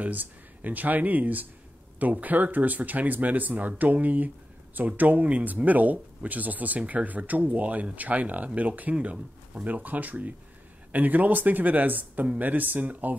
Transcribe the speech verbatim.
in Chinese, the characters for Chinese medicine are zhongyi. So zhong means middle, which is also the same character for Zhonghua in China, middle kingdom or middle country. And you can almost think of it as the medicine of